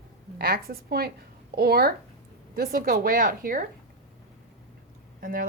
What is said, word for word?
axis point, or this will go way out here, and they're